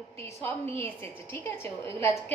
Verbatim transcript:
কুর্তি সব নিয়ে এসেছে, ঠিক আছে? ওইগুলো আজকে